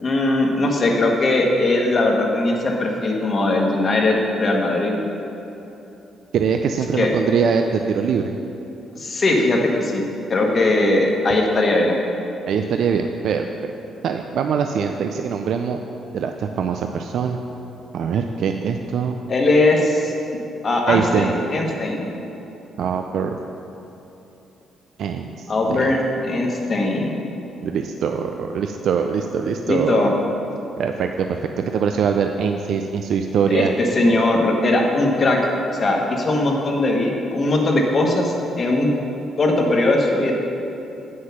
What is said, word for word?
Mm, no sé, creo que él la verdad tenía ese perfil como del United, Real Madrid. ¿Crees que Así siempre lo que pondría él de tiro libre? sí, fíjate que sí, creo que ahí estaría bien. Ahí estaría bien, perfecto. Está bien, vamos a la siguiente. Dice que nombremos de las tres famosas personas. A ver, ¿qué es esto? Él es ah, Einstein. Einstein. Albert Einstein. Albert Einstein. Listo, listo, listo, listo. Listo. Perfecto, perfecto. ¿Qué te pareció Albert Einstein en su historia? Este señor era un crack, o sea, hizo un montón de, un montón de cosas en un corto periodo de su vida.